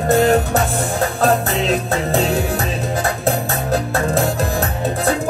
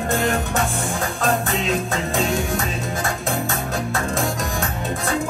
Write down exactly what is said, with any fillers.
(no speech)